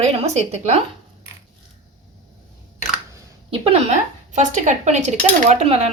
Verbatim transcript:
நம்ம சேர்த்துக்கலாம். இப்போ நம்ம ஃபஸ்ட்டு கட் பண்ணி வச்சுருக்க அந்த வாட்டர் மெலன்